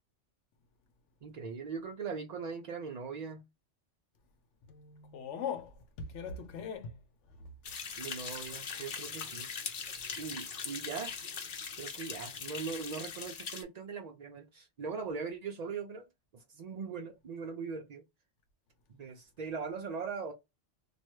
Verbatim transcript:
Increíble, yo creo que la vi con alguien que era mi novia. ¿Cómo? ¿Qué eras tú qué? Mi novia, yo creo que sí. Y, y ya, creo que ya. No, no, no recuerdo exactamente dónde la volví a ver. Luego la volví a ver yo solo, yo creo. Es que es muy buena, muy buena, muy divertida. Este, y la banda sonora,